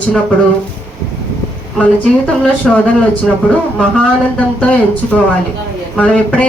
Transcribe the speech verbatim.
వచ్చినప్పుడు మన జీవితంలో శోధనలు వచ్చినప్పుడు మహానందంతో ఎంచుకోవాలి. మనం ఎప్పుడైతే